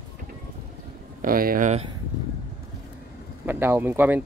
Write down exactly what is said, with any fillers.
Rồi uh, bắt đầu mình qua bên